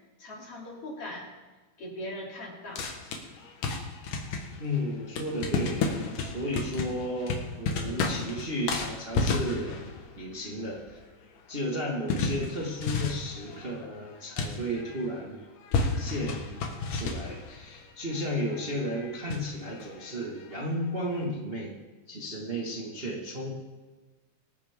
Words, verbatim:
常常都不敢给别人看到。嗯，说得对。所以说，我们的情绪常常是隐形的，只有在某些特殊的时刻呢，才会突然现出来。就像有些人看起来总是阳光明媚，其实内心却充